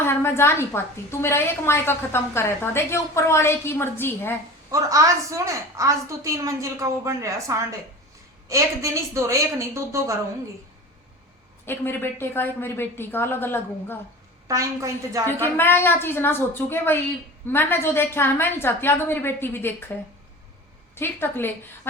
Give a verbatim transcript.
मैं जा नहीं पाती, तू मेरा एक मायका खत्म करे था। देखिए ऊपर वाले की मर्जी है। और आज सुन, आज तू तीन मंजिल का वो बन रहा है सांडे, एक दिन इस दो एक नहीं दो दो घर होंगी, एक मेरे बेटे का एक मेरी बेटी का, अलग अलग होऊंगा। टाइम का इंतजार, क्योंकि मैं यह चीज ना सोचू कि भाई मैंने जो देखा है मैं नहीं चाहती आगे मेरी बेटी भी देखे, ठीक टकले।